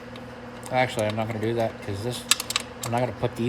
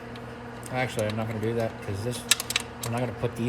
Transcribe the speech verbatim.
Actually, I'm not going to do that because this, I'm not going to put these